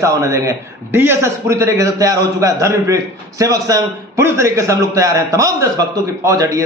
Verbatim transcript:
होने देंगे। डीएसएस पूरी तरीके से तैयार हो चुका है, धर्मनिरपेक्ष सेवक संघ पूरी तरीके से हम लोग तैयार हैं, तमाम देशभक्तों की फौज है